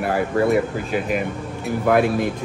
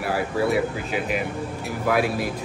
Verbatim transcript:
I really appreciate him inviting me to